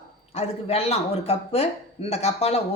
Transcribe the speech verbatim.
அதுக்கு வெல்லம் ஒரு கப்பு, இந்த கப்பால்